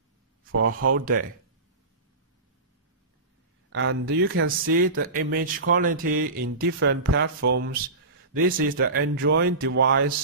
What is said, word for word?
for a whole day. And you can see the image quality in different platforms. This is the Android device